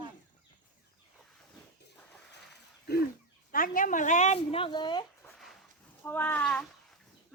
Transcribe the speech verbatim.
ตักเนี้ยมาแล่นพี่น้องเลยเพราะว่า